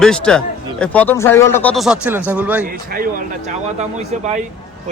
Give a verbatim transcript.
বিশটা। এই প্রথম শাহিওয়ালটা কত চাচ্ছিলেন সাইফুল ভাই? এই শাহিওয়ালটা চাওয়া দাম হইছে ভাই